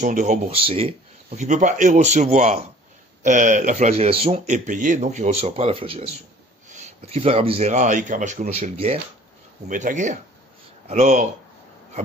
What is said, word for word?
de rembourser. Donc il ne peut pas et recevoir euh, la flagellation et payer, donc il ne reçoit pas la flagellation. Ou met à guerre. Alors,